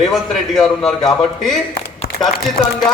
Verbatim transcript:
రేవంత్ రెడ్డి గారు ఉన్నారు కాబట్టి ఖచ్చితంగా